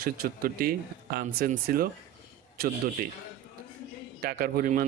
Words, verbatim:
চোদ্দটি, আনসেন্স ছিল চোদ্দটি। টাকার পরিমাণ